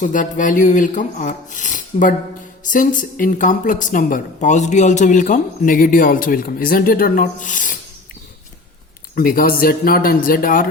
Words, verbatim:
So that value will come R. But since in complex number, positive also will come, negative also will come, isn't it or not? Because Z zero and Z are